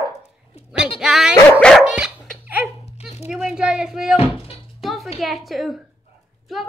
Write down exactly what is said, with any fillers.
Right guys, if you enjoyed this video, don't forget to drop